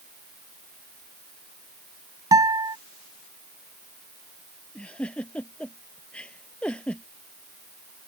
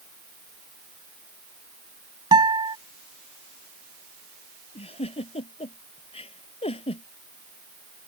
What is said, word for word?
(no speech)